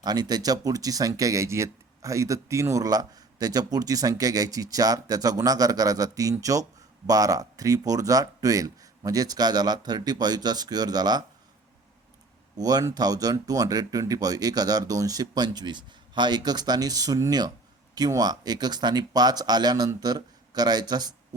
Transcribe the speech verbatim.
आणि त्याच्या पुढची संख्या घ्यायची, हा इथं तीन उरला, त्याच्या पुढची संख्या घ्यायची चार, त्याचा गुणाकार करायचा, तीन चौक बारा, थ्री फोर जा ट्वेल्व, म्हणजेच काय झाला थर्टी फाईव्हचा स्क्वेअर झाला one thousand two hundred twenty five, एक हजार दोनशे पंचवीस. हा एकक स्थानी शून्य किंवा एकक स्थानी पाच आल्यानंतर करायचा